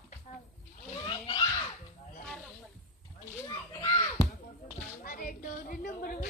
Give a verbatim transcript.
अरे डोरी नंबर